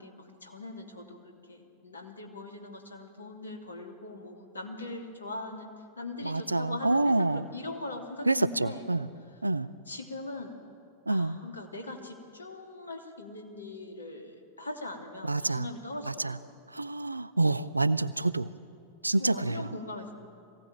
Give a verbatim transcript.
예 막 전에는 저도 그렇게 남들 보여주는 것처럼 돈을 벌고 뭐 남들 좋아하는 남들이 맞아. 좋다고 하는 회사 어. 그렇게 이런 거라고 그랬었지. 생각했는데 응. 응. 지금은 응. 아 그러니까 내가 집중할 수 있는 일을 하지 않으면 맞아. 자신감이 맞아. 떨어지더라고요. 어 완전 저도. 진짜 정말 그래요. 이런 공감했어요.